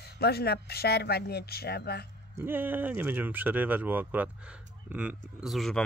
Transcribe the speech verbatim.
Można przerwać, nie trzeba. Nie, nie będziemy przerywać, bo akurat zużywam